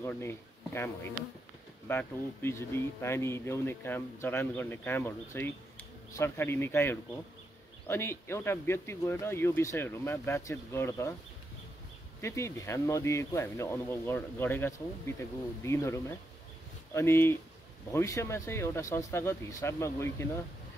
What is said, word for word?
गर्ने काम होइन। बाटो, बिजुली, पानी ल्याउने काम, जडान गर्ने कामहरू चाहिँ सरकारी निकायहरूको हो। अनि एउटा व्यक्ति गएर यो विषयहरूमा बातचित गर्दा त्यति ध्यान नदिएको हामीले अनुभव गरेका छौँ बितेको दिनहरूमा। अनि भविष्यमा चाहिँ एउटा संस्थागत हिसाबमा गइकन